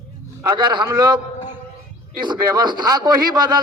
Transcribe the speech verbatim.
अगर हम लोग इस व्यवस्था को ही बदल